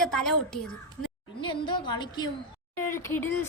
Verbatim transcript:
തല പൊട്ടിയത്. പിന്നെ എന്തോ കളിക്കും. ഒരു കിടിൽ